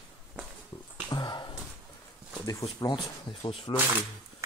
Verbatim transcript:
Pour des fausses plantes, des fausses fleurs, des,